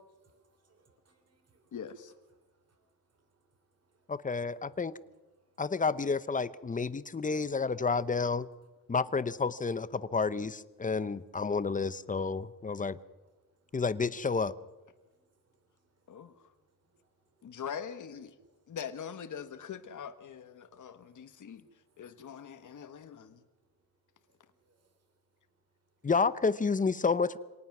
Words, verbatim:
Yes. Okay, I think I think I'll be there for like maybe two days. I got to drive down. My friend is hosting a couple parties, and I'm on the list. So I was like, he's like, "Bitch, show up." Oh, Dre, that normally does the cookout in um, D C, is joining in Atlanta. Y'all confuse me so much